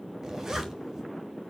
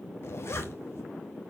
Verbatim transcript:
(no speech)